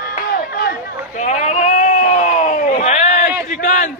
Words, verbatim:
¡Bravo! ¡Eh, chicán!